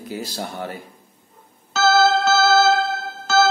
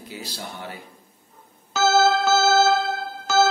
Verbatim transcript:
के सहारे।